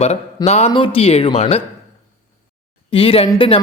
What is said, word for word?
Number നാനൂറ്റി ഏഴുമാണ്. ഈ രണ്ട്